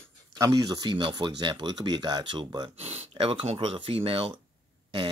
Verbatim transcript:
I'm going to use a female, for example. It could be a guy, too, but ever come across a female